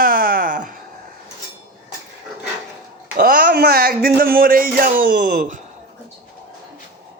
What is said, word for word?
ও মা একদিন তো মরেই যাবো।